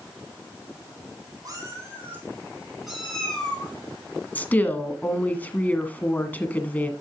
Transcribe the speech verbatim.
Still, only three or four took advantage.